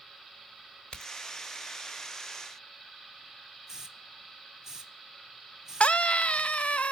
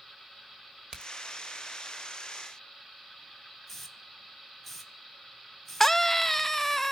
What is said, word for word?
(no speech)